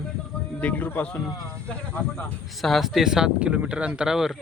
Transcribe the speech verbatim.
देगलूरपासून सहा ते सात किलोमीटर अंतरावर